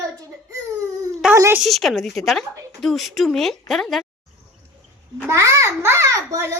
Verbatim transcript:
তাহলে এসিস কেন দিতে? দাঁড়া দুষ্টু মেয়ে, দাঁড়া দাঁড়া। মা মা বলো